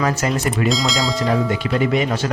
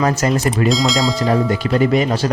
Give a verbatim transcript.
channel से video को देखिपारे नचेत